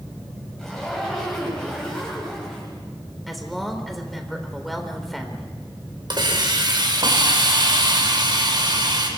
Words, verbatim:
As long as a member of a well-known family.